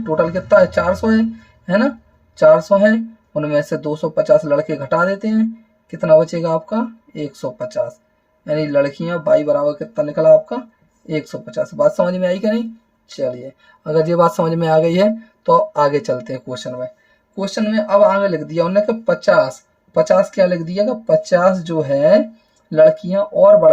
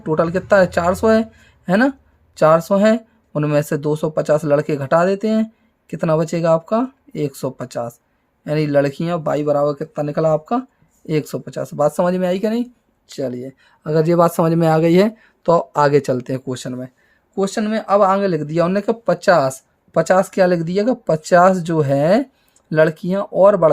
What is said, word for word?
Total कितना है, चार सौ है, है ना, चार सौ है, उनमें से दो सौ पचास लड़के घटा देते हैं, कितना बचेगा आपका, एक सौ पचास, यानी लड़कियां बाई बराबर कितना निकला आपका, एक सौ पचास। बात समझ में आई कि नहीं? चलिए, अगर ये बात समझ में आ गई है तो आगे चलते हैं क्वेश्चन में। क्वेश्चन में अब आगे लिख दिया उन्होंने कि पचास, पचास क्या लिख दिएगा, पचास जो है लड़कियां और बढ़ा